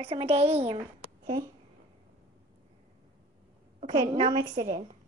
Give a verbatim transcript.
some of that in. Okay. Okay, mm-hmm. Now mix it in.